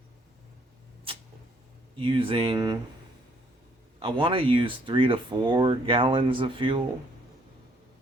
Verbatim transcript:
using, I want to use three to four gallons of fuel.